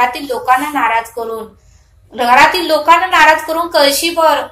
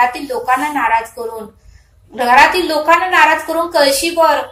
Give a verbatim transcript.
घरातील लोकांना नाराज करून घरातील लोकांना नाराज करून कळशीभर